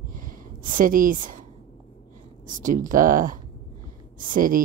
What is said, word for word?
cities. Let's do the city.